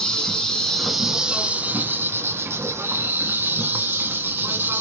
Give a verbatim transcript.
(no speech)